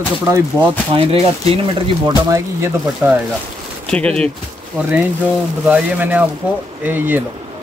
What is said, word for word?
कपड़ा भी बहुत फाइन रहेगा, तीन मीटर की बॉटम आएगी, ये दुपट्टा आएगा। ठीक है जी। और रेंज जो बताई है मैंने आपको, ए ये लो